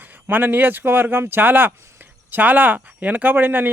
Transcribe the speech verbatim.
మన నియోజకవర్గం చాలా చాలా వెనుకబడిన